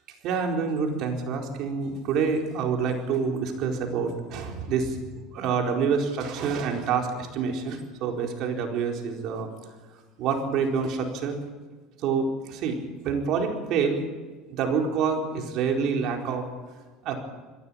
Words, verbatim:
Yeah, I'm doing good. Thanks for asking. Today, I would like to discuss about this uh, W S structure and task estimation. So basically, W S is uh, work breakdown structure. So see, when project fail, the root cause is rarely lack of